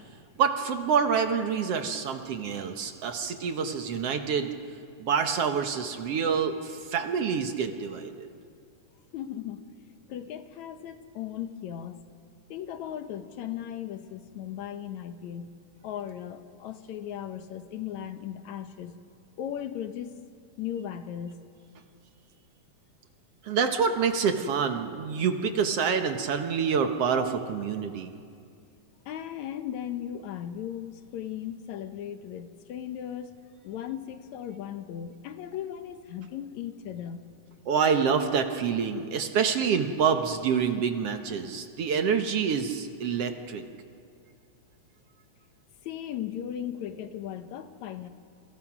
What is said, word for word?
But football rivalries are something else. A City versus United, Barca versus Real, families get divided. Cricket has its own chaos. Think about uh, Chennai versus Mumbai in I P L or uh, Australia versus England in the Ashes. Old grudges, new battles. And that's what makes it fun. You pick a side and suddenly you're part of a community. And then you argue, scream, celebrate with strangers, one six or one goal, and everyone is hugging each other. Oh, I love that feeling, especially in pubs during big matches. The energy is electric. Same during Cricket World Cup final.